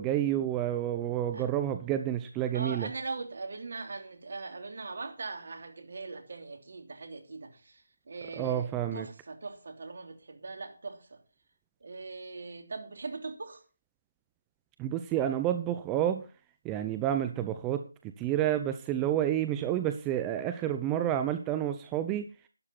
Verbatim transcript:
جاي و- و- واجربها بجد، ان شكلها اه جميلة. انا لو اتقابلنا نت- قابلنا مع بعض هجيبها لك يعني، اكيد ده حاجه اكيده. اه آه، فاهمك. تحفه تحفه طالما بتحبها، لا تحفه. آه، طب بتحب تطبخ؟ بصي انا بطبخ اه، يعني بعمل طبخات كتيرة، بس اللي هو ايه مش قوي. بس اخر مرة عملت انا واصحابي